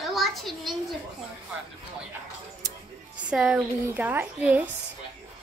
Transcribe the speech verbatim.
We're watching Ninja Pig. So we got this.